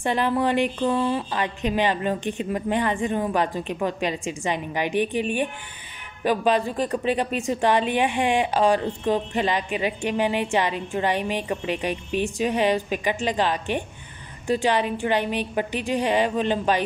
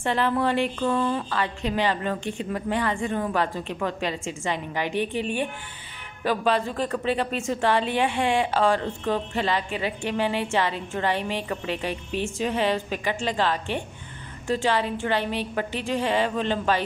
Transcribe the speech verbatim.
अस्सलामुअलैकुम। आज फिर मैं आप लोगों की खिदमत में हाज़िर हूँ बाजू के बहुत प्यारे से डिज़ाइनिंग आइडिया के लिए। तो बाजू के कपड़े का पीस उतार लिया है और उसको फैला के रख के मैंने चार इंच चौड़ाई में कपड़े का एक पीस जो है उस पर कट लगा के तो चार इंच चौड़ाई में एक पट्टी जो है वो लंबाई